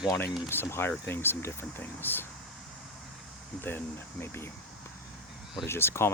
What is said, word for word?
wanting some higher things, some different things than maybe what is just common.